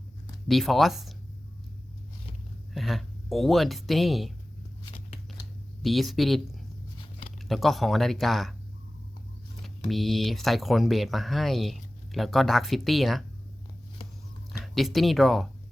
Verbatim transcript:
deforce นะฮะ over destinyดีสปิริตแล้วก็หอนาฬิกามีไซโคลนเบดมาให้แล้วก็ดาร์คซิตี้นะ Destiny Draw